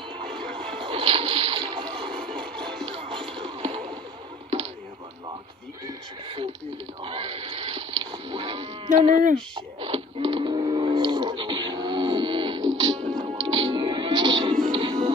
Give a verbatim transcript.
No, no, no.